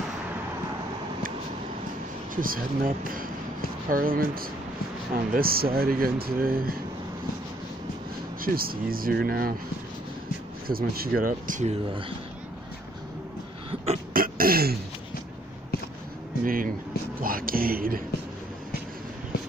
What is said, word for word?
Just heading up Parliament on this side again today. It's just easier now because once you get up to uh, main blockade,